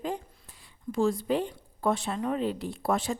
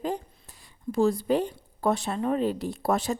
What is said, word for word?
বুঝবে কষানো রেডি। কষাতে